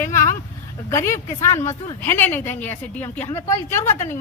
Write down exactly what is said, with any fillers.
हम गरीब किसान मजदूर रहने नहीं देंगे ऐसे डीएम की, हमें कोई जरूरत नहीं।